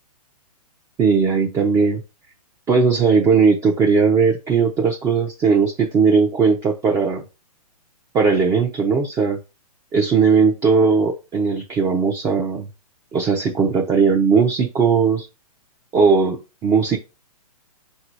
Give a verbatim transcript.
Y ahí también, pues, o sea, y bueno, y tocaría ver qué otras cosas tenemos que tener en cuenta para, para el evento, ¿no? O sea, es un evento en el que vamos a, o sea, se contratarían músicos o música.